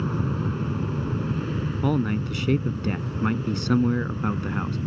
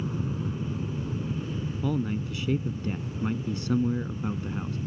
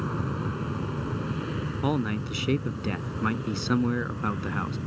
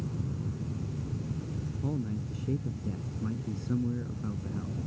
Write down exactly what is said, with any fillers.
All night the shape of death might be somewhere about the house.